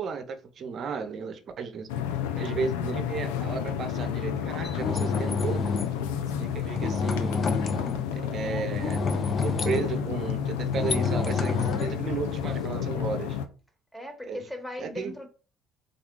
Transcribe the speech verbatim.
lá, né? Tá continuando, lendo as páginas. Às vezes nem vê a hora passar direito. Caraca, já não se tentou. Fica meio que assim, é, surpreso com. Já até ficando ali, sei lá, vai ser trinta minutos, mas quando são horas. É, porque é, você vai é, dentro. Tem...